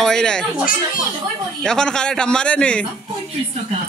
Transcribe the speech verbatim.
ওই রে এখন খারে ঠাম্মারে নি